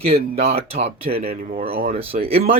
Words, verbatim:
Get not top ten anymore, honestly. It might